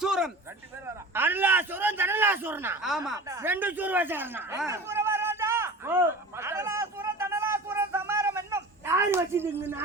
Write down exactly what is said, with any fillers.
சூரன் அனலாசுரன் தனலாசுரனா? ஆமா, ரெண்டு சூரவாசாரனா? சூரவாரா? ஓ, அனலாசுரன் தனலாசுரன் சமாரம் என்னும் யார் வச்சிருந்தீங்க?